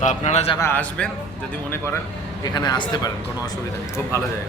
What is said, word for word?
তো আপনারা যারা আসবেন যদি মনে করেন এখানে আসতে পারেন, কোনো অসুবিধা নেই, খুব ভালো জায়গা।